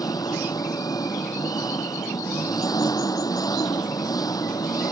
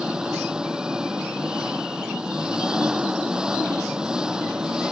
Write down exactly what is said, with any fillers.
(no speech)